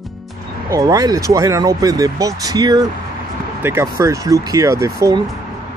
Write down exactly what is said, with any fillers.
All right, let's go ahead and open the box here. Take a first look here at the phone.